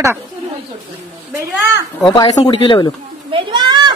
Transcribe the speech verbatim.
ഓ പായസം കുടിക്കൂല പോലും.